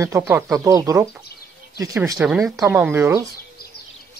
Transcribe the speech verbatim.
Toprakla doldurup dikim işlemini tamamlıyoruz.